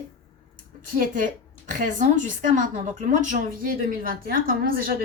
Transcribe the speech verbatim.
qui était présente jusqu'à maintenant. Donc le mois de janvier deux mille vingt et un commence déjà de